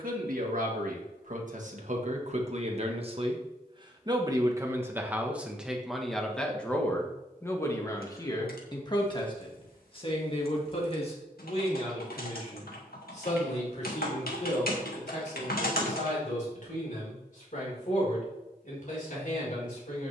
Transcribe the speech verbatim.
couldn't be a robbery, protested Hooker quickly and earnestly. Nobody would come into the house and take money out of that drawer. Nobody around here. He protested, saying they would put his wing out of commission. Suddenly, perceiving Phil, the Texan, beside those between them, sprang forward and placed a hand on Springer's